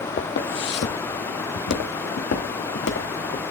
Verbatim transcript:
(no speech)